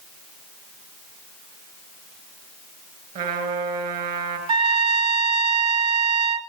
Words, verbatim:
(no speech)